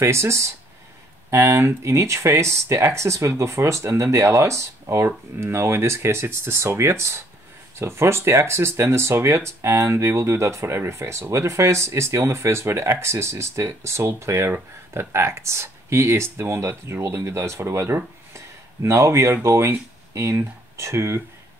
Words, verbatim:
faces, and in each phase the Axis will go first and then the Allies, or no, in this case it's the Soviets. So first the Axis, then the Soviets, and we will do that for every phase. So weather phase is the only phase where the Axis is the sole player that acts. He is the one that is rolling the dice for the weather. Now we are going into